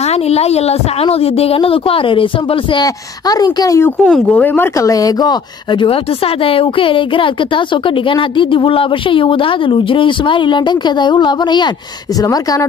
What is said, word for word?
ahaan ilaa iyo Laascaanood iyo deegaanada ku hareeraysan balse arrinkan ayuu ku hungoobay marka la eego jawaabta saxda ah ee uu ka helay garaadka taasoo ka dhigan haddii dib u laabasho iyo wada hadal uu jiray Somaliland dhankeeda ay u laabanayaan isla markaana